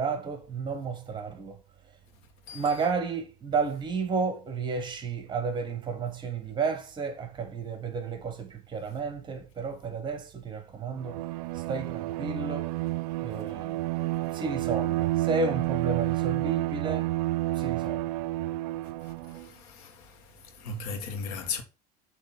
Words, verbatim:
non mostrarlo. Magari dal vivo riesci ad avere informazioni diverse, a capire, a vedere le cose più chiaramente, però per adesso ti raccomando, stai tranquillo, eh, si risolve. Se è un problema risolvibile, si risolve. Ok, ti ringrazio.